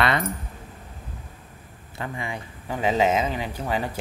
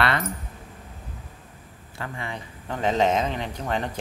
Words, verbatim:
tám tám hai, nó lẻ lẻ các anh em chứ không phải nó